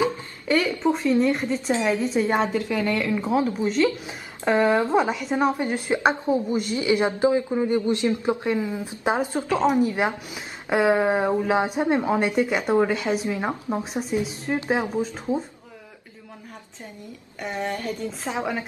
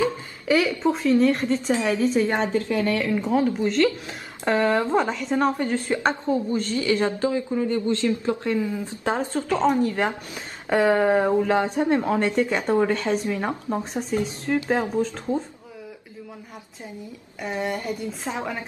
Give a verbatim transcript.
اي بور فيني خديت هذه حتى هي غدير فيها هنايا اون غروند بوجي فوالا حيت انا ان جو سوي اكرو بوجي اي جادور يكونوا لي بوجي مطلقين في الدار سورتو اون ايفر ولا حتى ميم اون ايتي كيعطيو الريحه زوينه دونك سا سي سوبر بو جو تروف. اليوم النهار الثاني هادي نساعه وانا